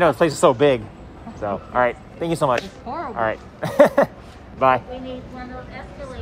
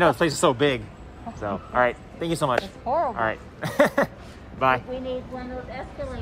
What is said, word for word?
No, this place is so big. So, all right. Thank you so much. It's horrible. All right. Bye. We need one of those escalators.